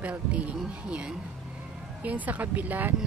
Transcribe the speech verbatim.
building. Yan. Yun sa kabila